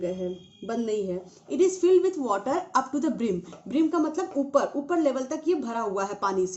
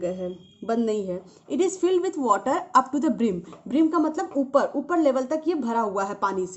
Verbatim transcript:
है, बंद नहीं है। It is filled with water up to the brim. Brim का मतलब ऊपर, ऊपर लेवल तक ये भरा हुआ है पानी से।